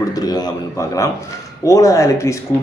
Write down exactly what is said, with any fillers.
கொடுத்துருக்காங்க அப்படின்னு பார்க்கலாம். Ola electric scooter